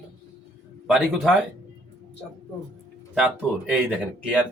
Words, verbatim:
বাড়ি কোথায়? চাঁদপুর। চাঁদপুর। এই দেখেন ক্লিয়ার